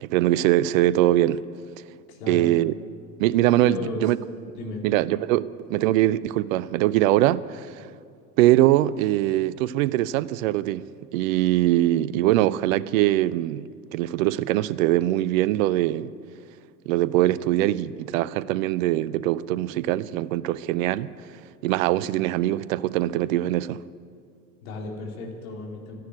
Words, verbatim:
esperando que se, se dé todo bien. Claro. Eh, mi- mira, Manuel, yo, yo me, Entonces, dime. mira, yo me, tengo me tengo que ir, disculpa, me tengo que ir ahora, pero eh, estuvo súper interesante saber de ti. Y, y bueno, ojalá que, que en el futuro cercano se te dé muy bien lo de, lo de poder estudiar y, y trabajar también de, de productor musical, que lo encuentro genial. Y más aún si tienes amigos que están justamente metidos en eso. Dale, perfecto. A mí también.